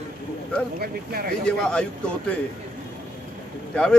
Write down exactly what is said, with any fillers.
तर मी जेव्हा आयुक्त होते त्यावेळेस